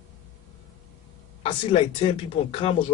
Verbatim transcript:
I see like ten people on camels